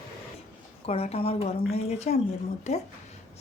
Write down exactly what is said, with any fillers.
কড়াটা আমার গরম হয়ে গেছে, আমি এর মধ্যে